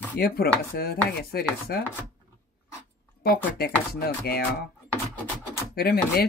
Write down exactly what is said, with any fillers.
옆으로 어슷하게 썰어서 볶을 때까지 넣을게요. 그러면 멸